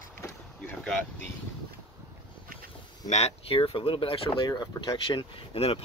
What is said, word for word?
You have got the mat here for a little bit extra layer of protection, and then a